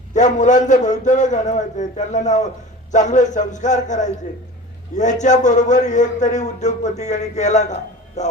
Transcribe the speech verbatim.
त्या मुलांचं भवितव्य घडवायचंय, त्यांना नाव चांगले संस्कार करायचे. याच्या बरोबर एक तरी उद्योगपती यांनी केला का?